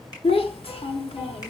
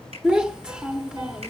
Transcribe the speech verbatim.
Rectangle.